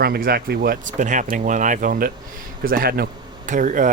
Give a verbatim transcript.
from exactly what's been happening when I've owned it, because I had no uh,